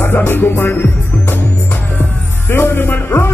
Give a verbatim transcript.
That's a big man. The only man.